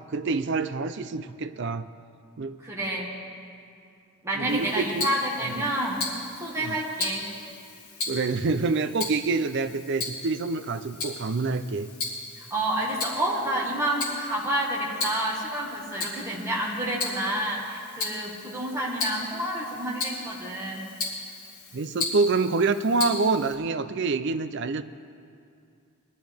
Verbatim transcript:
그때 이사를 잘 할 수 있으면 좋겠다. 그래. 만약에 음, 내가 이사하게 되면 초대할게. 그래. 그러면 꼭 얘기해줘. 내가 그때 집들이 선물 가지고 꼭 방문할게. 어 알겠어. 어? 나 이만 가봐야 되겠다. 시간 벌써 이렇게 됐네. 안 그래도 나 그 부동산이랑 통화를 좀 하긴 했거든. 그래서 또 그러면 거기랑 통화하고 나중에 어떻게 얘기했는지 알려